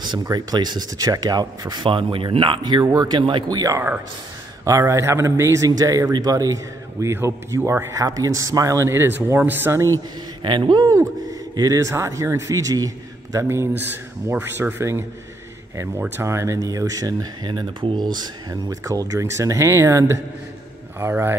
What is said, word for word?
Some great places to check out for fun when you're not here working like we are. All right, have an amazing day, everybody. We hope you are happy and smiling. It is warm, sunny, and woo, it is hot here in Fiji. But that means more surfing and more time in the ocean and in the pools and with cold drinks in hand. All right.